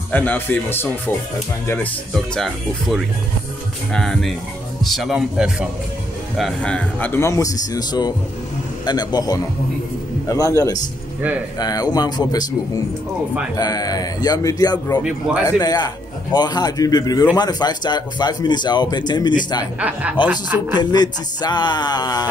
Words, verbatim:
and now famous song for evangelist Doctor Ofori and Shalom F M. Uh-huh. Adoma Moses in so and a bohono. Evangelist. Yeah. Uh, woman for person whom. Oh, fine. Uh, ya media grow. And ya or hard dream baby. We roman five five minutes or ten minutes time. Also so pellet sa.